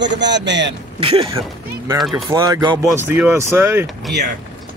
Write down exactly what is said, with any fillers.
Like a madman. American flag, God bless the U S A. Yeah.